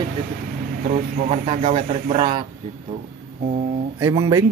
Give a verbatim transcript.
terus pemerintah gawe terus berat gitu. Oh, emang baik